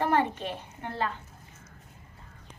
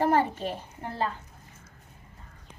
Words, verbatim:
சுத்தமாக இருக்கே நல்லா.